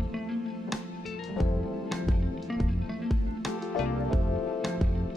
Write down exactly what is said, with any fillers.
(no speech)